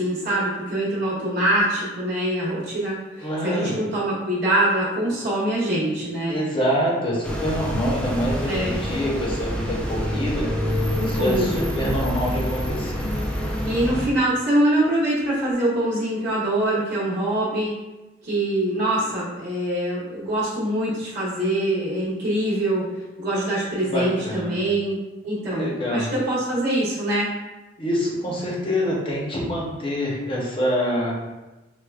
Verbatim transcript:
sabe? Porque eu entro no automático, né? E a rotina, se a gente Claro. não toma cuidado, ela consome a gente, né? Exato, é super normal, ainda mais hoje em É. dia com essa vida corrida, isso é Uhum. super normal de acontecer. E no final de semana eu aproveito para fazer o pãozinho que eu adoro, que é um hobby, que, nossa, é, eu gosto muito de fazer, é incrível, gosto de dar de presente Bacana, também. Então, acho que legal. eu posso fazer isso, né? Isso com certeza, tente manter essa